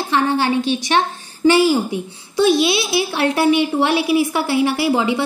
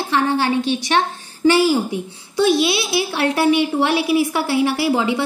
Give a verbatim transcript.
खाना खाने की इच्छा नहीं होती। तो ये एक अल्टरनेट हुआ, लेकिन इसका कहीं ना कहीं बॉडी पर